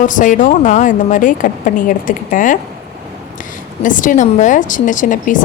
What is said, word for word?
ஒரு சைடும் நான் இந்த மாதிரி கட் பண்ணி எடுத்துக்கிட்டேன். நெக்ஸ்ட்டு நம்ம சின்ன சின்ன பீஸ்